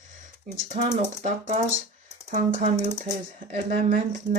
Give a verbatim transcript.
Ինչքան օգտակար հանքանյութ էր, էլեմենտ